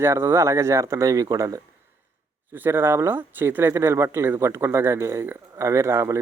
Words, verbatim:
జారుతుందో అలాగే జారుతున్నాయి ఇవి కూడా. చూసారా రాములు చేతులు అయితే నిలబట్టలేదు పట్టుకున్నా కానీ అవే రాములు.